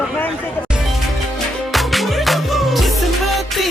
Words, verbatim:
(no speech)